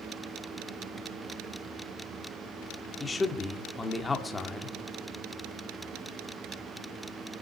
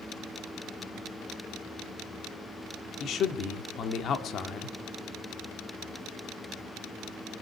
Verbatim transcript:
He should be on the outside.